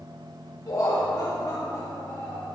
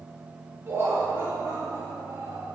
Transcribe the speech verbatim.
(no speech)